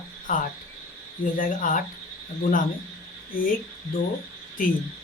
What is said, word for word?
आठ, ये हो जाएगा आठ गुना में एक दो तीन